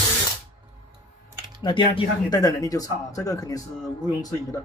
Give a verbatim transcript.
那电压低，它肯定带电能力就差，这个肯定是毋庸置疑的。